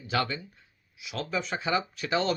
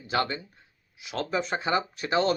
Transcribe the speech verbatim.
যাবেন, সব ব্যবসা খারাপ সেটাও